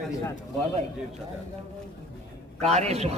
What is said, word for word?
कार्य